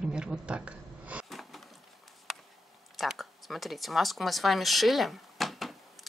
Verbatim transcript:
Например, вот так. Так, смотрите, маску мы с вами шили.